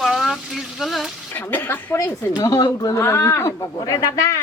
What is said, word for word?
পিসগুলো সামনে দাঁত পড়ে গেছে। ওরে দাদা